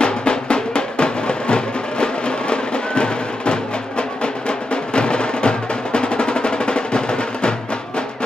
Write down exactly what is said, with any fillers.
(no speech)